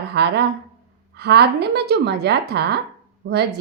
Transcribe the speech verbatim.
हारा। हारने में जो मज़ा था वह